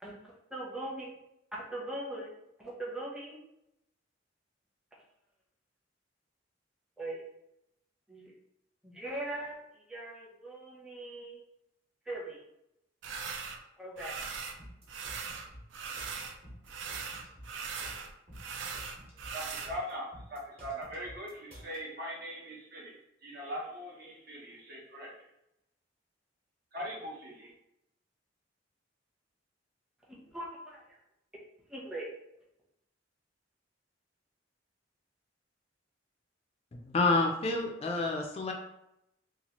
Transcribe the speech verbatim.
Asubuhi, asubuhi, asubuhi. Wait. Jana Yanguni Philly. Or that. Copy, Sana. Copy, Sana. Very good. You say, my name is Philly. Jina langu ni Philly. You say correct. Karibu Philly. Uh, Phil, uh, select